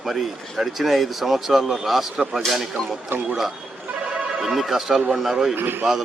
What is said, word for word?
మరి గడిచిన ఐదు సంవత్సరాల్లో రాష్ట్ర ప్రజానికం మొత్తం కూడా ఎన్ని కష్టాలు పడినారో, ఎన్ని బాధలు